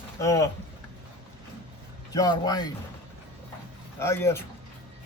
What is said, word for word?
uh, John Wayne, I guess